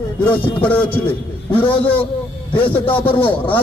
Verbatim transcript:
ఈరోజు సిగ్గుపడే వచ్చింది. ఈరోజు దేశ టాపర్ లో